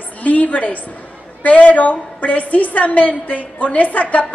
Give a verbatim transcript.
libres, pero precisamente con esa capacidad